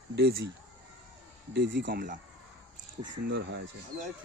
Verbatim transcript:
Daisy daisy কমলা খুব সুন্দর হয়েছে।